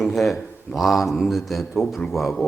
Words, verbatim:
해 놨는데도 불구하고